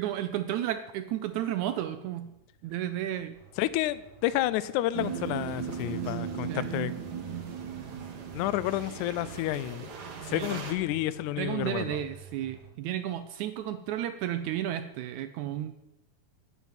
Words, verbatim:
Como el control de la, es un control remoto, como debe de... ¿Sabéis que? Deja, necesito ver la consola, eso sí, para comentarte. Ya. No recuerdo cómo se ve la C I. Se ve como un D V D, eso es lo único que recuerdo. Es como un D V D, sí. Y tiene como cinco controles, pero el que vino es este, es como un...